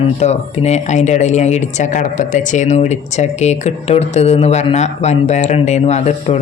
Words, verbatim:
കേട്ടോ. പിന്നെ അതിൻ്റെ ഇടയിൽ ഞാൻ ഇടിച്ച കടപ്പത്തച്ചേന്ന് ഇടിച്ച കേക്ക് ഇട്ട് കൊടുത്തത് എന്ന് പറഞ്ഞാൽ വൻപയറുണ്ടായിരുന്നു, അത് ഇട്ട് കൊടുത്തു.